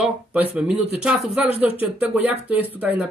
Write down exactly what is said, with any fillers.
powiedzmy minuty czasu, w zależności od tego, jak to jest tutaj napisane.